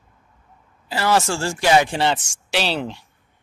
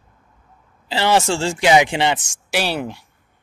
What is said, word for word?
And also, this guy cannot sting.